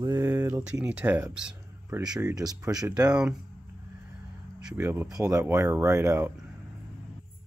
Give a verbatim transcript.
Little teeny tabs. Pretty sure you just push it down. Should be able to pull that wire right out.